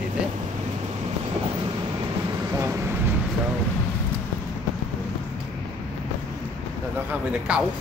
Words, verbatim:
Is it? Zo. Zo. Nou, dan gaan we in de kou.